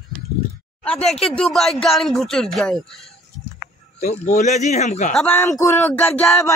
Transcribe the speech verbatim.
देखिए दुबई गाड़ी में घुस गए तो बोले जी हमका अब हम कर गए।